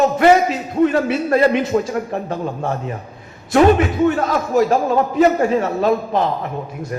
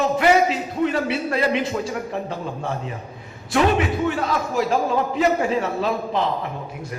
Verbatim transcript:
về thì thui là min này min suy chắc cần đằng làm na nia chú bị thui là ác quậy đằng làm piang cái này là lâu pa anh hộ thính sẽ